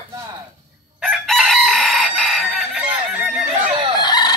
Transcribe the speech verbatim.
Nah.